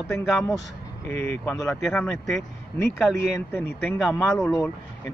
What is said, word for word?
No tengamos, eh, cuando la tierra no esté ni caliente ni tenga mal olor,